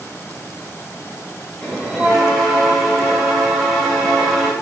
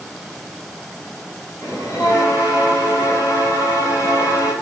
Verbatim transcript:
(no speech)